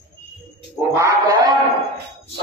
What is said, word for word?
वो बात कौन?